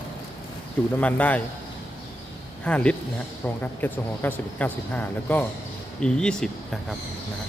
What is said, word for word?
จุน้ำมันได้ห้าลิตรนะฮะรองรับแก๊สโซฮอล์เก้าสิบเอ็ด เก้าสิบห้าแล้วก็ อี ยี่สิบนะครับนะฮะ